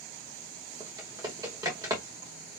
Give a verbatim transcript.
(no speech)